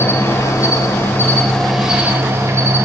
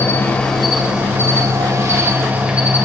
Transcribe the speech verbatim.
(no speech)